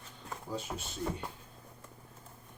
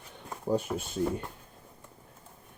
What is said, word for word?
let's just see.